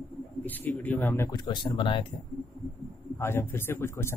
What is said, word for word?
पिछली वीडियो में हमने कुछ क्वेश्चन बनाए थे, आज हम फिर से कुछ क्वेश्चन